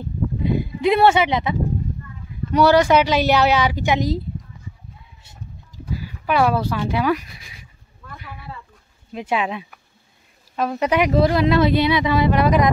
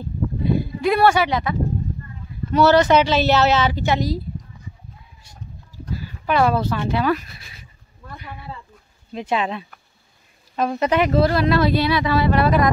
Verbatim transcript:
दीदी more side लाता more side लाई ले आओ यार की चली पड़ा बाबा शांत है माँ बेचारा। अब पता है गोरू अन्ना हो गया है ना तो हमें बड़ा